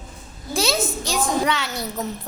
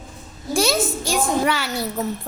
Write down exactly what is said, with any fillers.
This is Rani Gumpha.